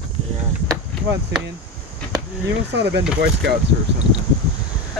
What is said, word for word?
Yeah. Come on, Simeon. You must not have been to Boy Scouts or something.